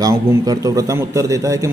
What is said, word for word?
गांव घूमकर, तो प्रथम उत्तर देता है कि